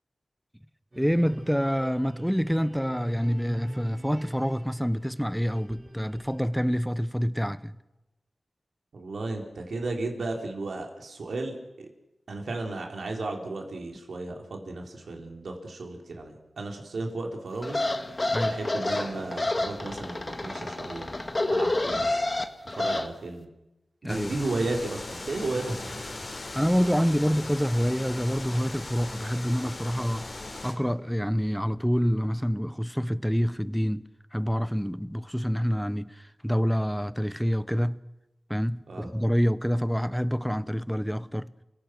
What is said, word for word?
ايه مت ما تقول لي كده انت، يعني ب- في في وقت فراغك مثلا بتسمع ايه، او بت بتفضل تعمل ايه في وقت الفاضي بتاعك يعني؟ والله انت كده جيت بقى في الو... السؤال. انا فعلا انا أنا عايز اقعد دلوقتي شويه افضي نفسي شويه لان ضغط الشغل كتير عليا. انا شخصيا في وقت فراغي ايوه. بحب ان انا اروح مثلا اتمشى شويه، العب تنس، اتفرج على فيلم. دي دي ايوه. هواياتي اصلا. انت ايه هواياتك اصلا؟ انا برضو عندي برضو كذا هوايه، زي برضو هوايه القراءه. بحب ان انا بصراحه اقرا يعني على طول، مثلا خصوصا في التاريخ، في الدين. بحب اعرف ان بخصوص ان احنا يعني دوله تاريخيه وكده، فاهم، اه. وحضاريه وكده، فبحب اقرا عن تاريخ بلدي اكتر.